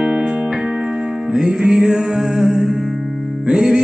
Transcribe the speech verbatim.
Maybe I, maybe